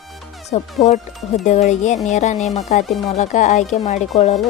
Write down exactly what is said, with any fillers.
support ಹುದ್ದೆಗಳಿಗೆ ನೇರ ನೇಮಕಾತಿ ಮೂಲಕ ಆಯ್ಕೆ ಮಾಡಿಕೊಳ್ಳಲು